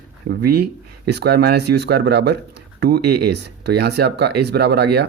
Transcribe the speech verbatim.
We square minus you square बराबर to A S. तो यहाँ से आपका एस बराबर आ गया